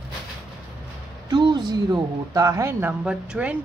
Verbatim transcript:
To zero होता है number twenty.